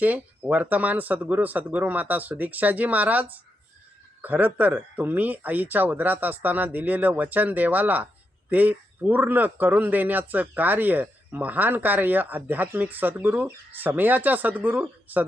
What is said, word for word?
ते वर्तमान सद्गुरू सद्गुरू माता सुदीक्षाजी महाराज, खरं तर तुम्ही आईच्या उदरात असताना दिलेलं वचन देवाला ते पूर्ण करून देण्याचं कार्य, महान कार्य आध्यात्मिक सद्गुरू, समयाच्या सद्गुरू सद